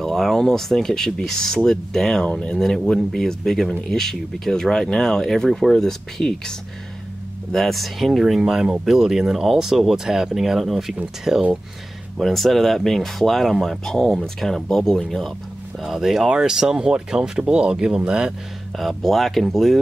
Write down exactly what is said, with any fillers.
I almost think it should be slid down, and then it wouldn't be as big of an issue, because right now everywhere this peaks, that's hindering my mobility. And then also what's happening, I don't know if you can tell, but instead of that being flat on my palm, it's kind of bubbling up. Uh, they are somewhat comfortable, I'll give them that. Uh, black and blue